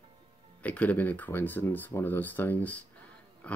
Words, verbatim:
it could have been a coincidence, one of those things.